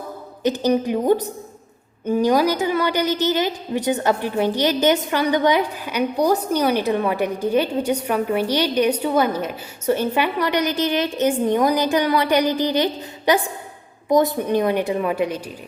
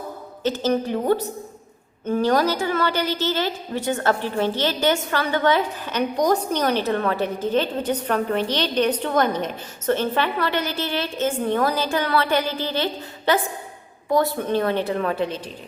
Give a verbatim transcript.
it includes neonatal mortality rate, which is up to twenty-eight days from the birth, and post-neonatal mortality rate, which is from twenty-eight days to one year. So infant mortality rate is neonatal mortality rate plus post-neonatal mortality rate.